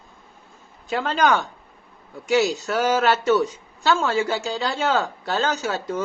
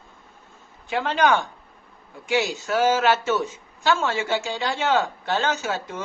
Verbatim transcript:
Macam mana? Okey, seratus. Sama juga kaedahnya. Kalau seratus